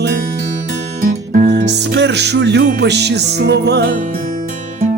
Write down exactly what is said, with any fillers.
Спершу любощі слова,